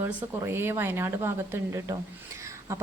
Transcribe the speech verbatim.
കുറേ വയനാട് ഭാഗത്തുണ്ട് കേട്ടോ.